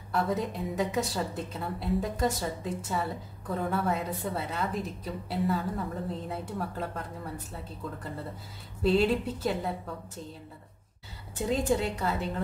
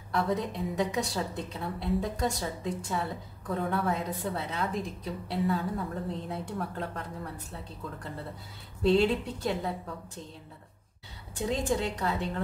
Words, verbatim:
അവർ എന്തൊക്കെ ശ്രദ്ധിക്കണം, എന്തൊക്കെ ശ്രദ്ധിച്ചാൽ കൊറോണ വൈറസ് വരാതിരിക്കും എന്നാണ് നമ്മൾ മെയിനായിട്ട് മക്കളെ പറഞ്ഞ് മനസ്സിലാക്കി കൊടുക്കേണ്ടത്. പേടിപ്പിക്കല്ല ഇപ്പം ചെയ്യേണ്ടത്. ചെറിയ ചെറിയ കാര്യങ്ങൾ